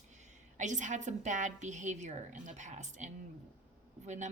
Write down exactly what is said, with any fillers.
I just had some bad behavior in the past. And when I'm